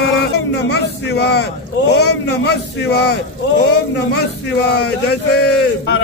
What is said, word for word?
ओम नमः शिवाय, ओम नमः शिवाय, ओम नमः शिवाय। जैसे